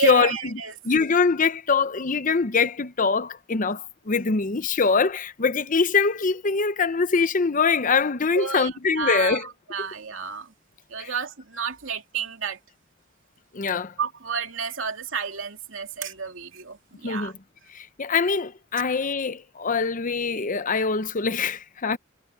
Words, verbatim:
Sure, you don't get talk. You don't get to talk enough with me, sure, but at least I'm keeping your conversation going. I'm doing Good. something there. Yeah, yeah, yeah. You're just not letting that Yeah. awkwardness or the silenceness in the video. Yeah. Mhm. Yeah, I mean, I always, I also like